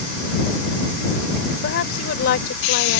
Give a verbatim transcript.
Perhaps you would like to fly